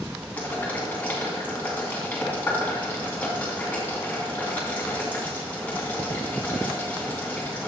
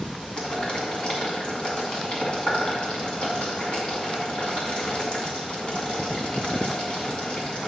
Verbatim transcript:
(no speech)